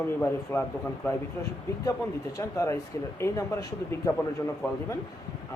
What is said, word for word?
শনিবারে ফ্ল্যাট দোকান ক্রয় বিক্রয় বিজ্ঞাপন দিতে চান তারা স্ক্রিনের এই নাম্বারে শুধু বিজ্ঞাপনের জন্য কল দিবেন।